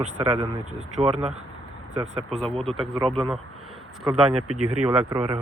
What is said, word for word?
Зсередини чорна, це все по заводу так зроблено. Складання, підігрів, електрорегулювання.